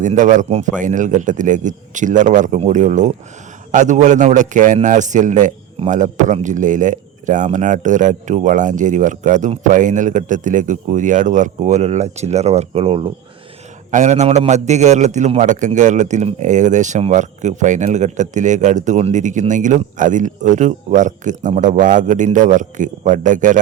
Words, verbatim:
ഇതിൻ്റെ വർക്കും ഫൈനൽ ഘട്ടത്തിലേക്ക്, ചില്ലറ വർക്കും കൂടിയുള്ളൂ. അതുപോലെ നമ്മുടെ കെ എൻ ആർ സി എല്ലിൻ്റെ മലപ്പുറം ജില്ലയിലെ രാമനാട്ടുകര ടു വളാഞ്ചേരി വർക്ക്, അതും ഫൈനൽ ഘട്ടത്തിലേക്ക്, കൂരിയാട് വർക്ക് പോലുള്ള ചില്ലറ വർക്കുകളേ ഉള്ളൂ. അങ്ങനെ നമ്മുടെ മധ്യ കേരളത്തിലും വടക്കൻ കേരളത്തിലും ഏകദേശം വർക്ക് ഫൈനൽ ഘട്ടത്തിലേക്ക് അടുത്തുകൊണ്ടിരിക്കുന്നെങ്കിലും അതിൽ ഒരു വർക്ക്, നമ്മുടെ വാഗടിൻ്റെ വർക്ക്, വടകര